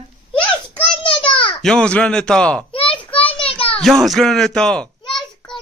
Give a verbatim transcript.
Jānis Granētā! Jānis Granētā! Jānis Granētā!